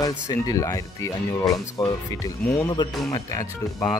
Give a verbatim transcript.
സെന്റിൽ ആയിരത്തി അഞ്ഞൂറോളം സ്ക്വയർ ഫീറ്റിൽ മൂന്ന് ബെഡ്റൂം അറ്റാച്ച്ഡ് ബാത്ത്